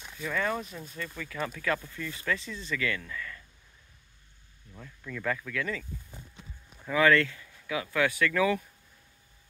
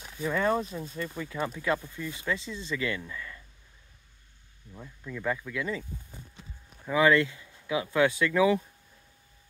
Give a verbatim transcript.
a few hours and see if we can't pick up a few species again. Anyway, bring you back if we get anything. Alrighty, got first signal.